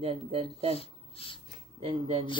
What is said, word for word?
Dun dun dun. Dun dun dun.